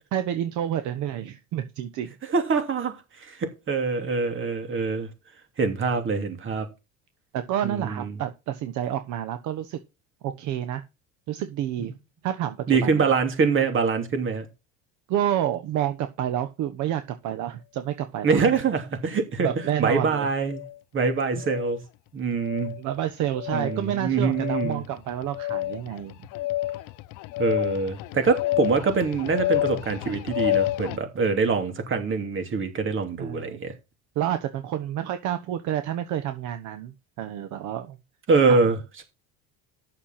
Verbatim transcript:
ใครเป็น introvert อะเหนื่อยเหนื่อยจริงเออเออเออเออเห็นภาพเลยเห็นภาพๆแต่ก็อืนั่นแหละครับตัดมตัดสินใจออกมาแล้วก็รู้สึกโอเคนะรู้สึกดีถ้าถามปัจจุดีขึ้นบาบันเนี่ยลานซ์ขึ้นไหมบาลานซ์ขึ้นไหมฮะ ก็มองกลับไปแล้วคือไม่อยากกลับไปแล้วจะไม่กลับไปแล้วแบบแน่ บานยบาอนเลยยบายบายเซลส์อืมแล้วไปเซลล์อืใช่มก็ไม่น่าอืเชื่อเหมือนกันนะมองกลับไปมว่าเราขายได้ไงเออแต่ก็ผมว่าก็เป็นน่าจะเป็นประสบการณ์ชีวิตที่ดีเนอะเหมือนแบบเออได้ลองสักครั้งหนึ่งในชีวิตก็ได้ลองดูอะไรอย่างเงี้ยเราอาจจะเป็นคนไม่ค่อยกล้าพูดก็ได้ถ้าไม่เคยทำงานนั้นเออแต่ว่าเออทำ